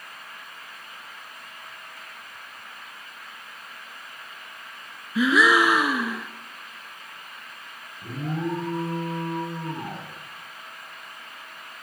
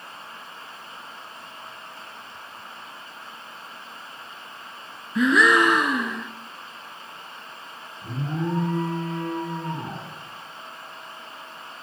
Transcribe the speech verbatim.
(no speech)